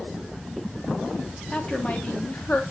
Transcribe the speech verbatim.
After my being hurt